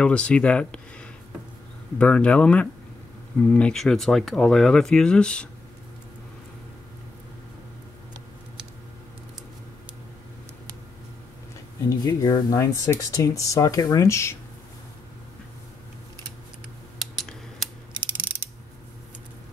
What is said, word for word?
able to see that burned element. Make sure it's like all the other fuses. And you get your nine sixteenths socket wrench.